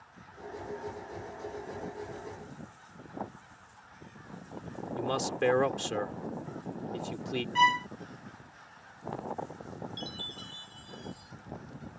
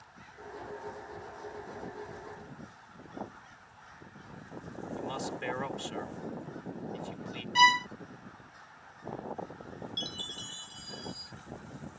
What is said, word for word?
You must bear up, sir. If you please.